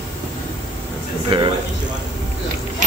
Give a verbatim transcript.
Okay.